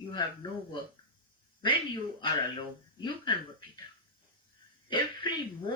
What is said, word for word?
you have no work. When you are alone, you can work it out. Every moment